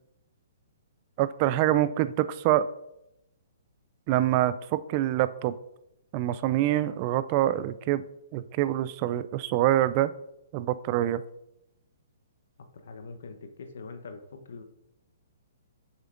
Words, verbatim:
اكتر حاجة ممكن تكسر لما تفك اللابتوب: المسامير، غطا الكيب الكيبل الصغير الصغير ده، البطارية. اكتر حاجه ممكن تتكسر وانت بتفك